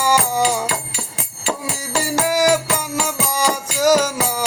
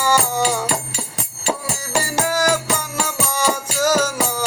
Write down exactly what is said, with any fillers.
তুমি বিনে প্রাণ বাঁচে না